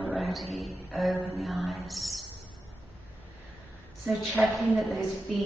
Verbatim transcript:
Ready, open the eyes. So checking that those feet